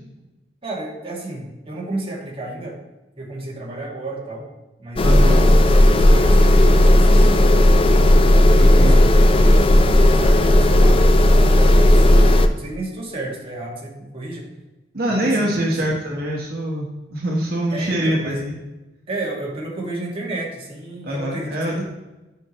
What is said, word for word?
Cara, é assim, eu não comecei a aplicar ainda, porque eu comecei a trabalhar agora e tal, mas eu tô gostando muito desse, desse conhecimento que eu tô tendo por parte de você. E não sei nem se estou certo, se estou errado, você me corrija, Não, mas nem eu assim, sei você. certo também, eu sou, eu sou um É, então, mexereta mas aí. é, eu- eu- pelo que eu vejo na internet, assim, eu Aham, acredito que é, seja